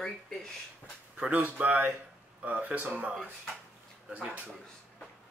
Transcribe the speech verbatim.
Great fish. Produced by uh, Fish on Mars. Let's get to it.